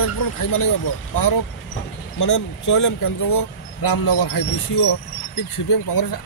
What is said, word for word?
খাইমানে পাব পাহাৰক মানে চয়লেম কেন্দ্ৰ ৰামনগৰ হাই বিচিও ঠিক সিপিএম কংগ্ৰেছ